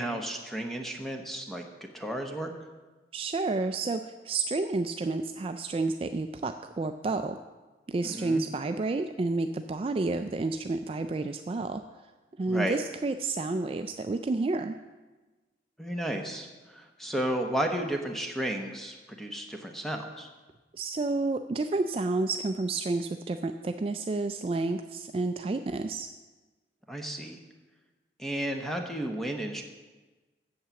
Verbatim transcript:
how string instruments like guitars work? Sure. So string instruments have strings that you pluck or bow. These strings Hmm. vibrate and make the body of the instrument vibrate as well. And Right. this creates sound waves that we can hear. Very nice. So, why do different strings produce different sounds? So different sounds come from strings with different thicknesses, lengths, and tightness. I see. And how do wind instruments